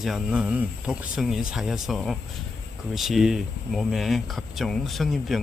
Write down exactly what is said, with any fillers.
하지 않는 독성이 쌓여서 그것이 몸에 각종 성인병